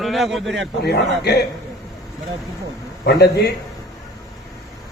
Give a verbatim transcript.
पंडित जी